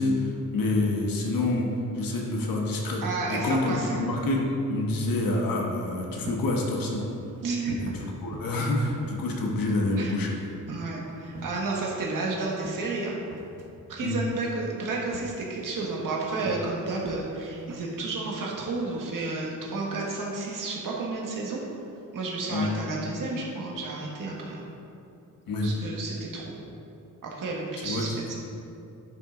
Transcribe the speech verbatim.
Mais sinon, j'essaie de le faire discrètement. Ah, et quand on m'a remarqué, il me disait, ah, bah, tu fais quoi à cette heure-ci? Du coup, euh, du coup, j'étais obligé d'aller me coucher. Ouais. Ah non, ça c'était l'âge d'or des séries. Hein. Prison Break, Break aussi c'était quelque chose. Hein. Bon, après, euh, comme d'hab, euh, ils aiment toujours en faire trop. Ils ont fait euh, trois, quatre, cinq, six, je sais pas combien de saisons. Moi, je me suis arrêtée à la deuxième, je crois. J'ai arrêté après. Oui. Parce que c'était trop. Après, il y avait plus de suspense.